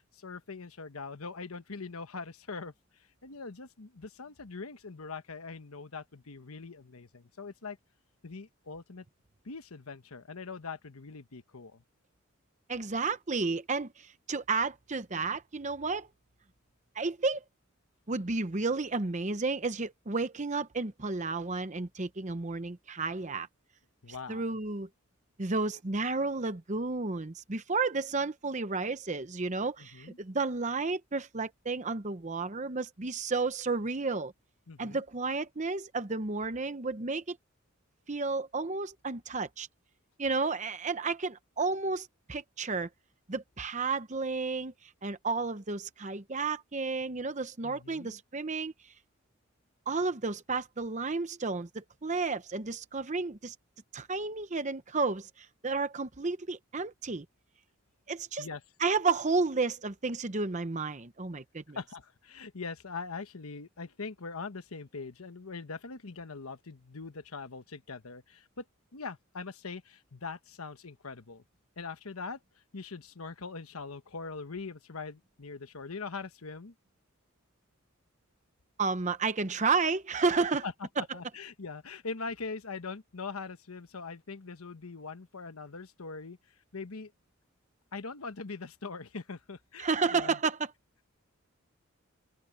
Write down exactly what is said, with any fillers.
surfing in Siargao, though I don't really know how to surf. And you know, just the sunset drinks in Boracay, I know that would be really amazing. So it's like the ultimate beach adventure, and I know that would really be cool. Exactly. And to add to that, you know what? I think would be really amazing is you waking up in Palawan and taking a morning kayak Wow. through those narrow lagoons before the sun fully rises, you know? Hmm. The light reflecting on the water must be so surreal. And Hmm. the quietness of the morning would make it feel almost untouched, you know, a- and I can almost picture the paddling and all of those kayaking, you know, the snorkeling, the Hmm. swimming, all of those past the limestones, the cliffs, and discovering this, the tiny hidden coves that are completely empty. It's just, I Yes. have a whole list of things to do in my mind. Oh my goodness. Yes, I actually I think we're on the same page and we're definitely gonna love to do the travel together. But yeah, I must say that sounds incredible. And after that, you should snorkel in shallow coral reefs right near the shore. Do you know how to swim? Um, I can try. Yeah. In my case, I don't know how to swim, so I think this would be one for another story. Maybe I don't want to be the story. Yeah.